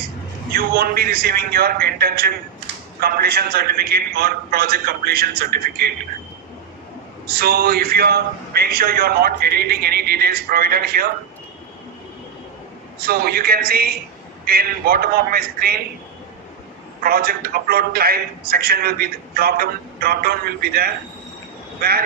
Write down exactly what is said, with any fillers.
You won't be receiving your internship completion certificate or project completion certificate. So if you are, make sure you are not editing any details provided here. So you can see in bottom of my screen, project upload type section will be drop down, drop down will be there, where